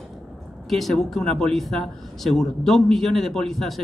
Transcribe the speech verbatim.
que se busque una póliza seguro. Dos millones de pólizas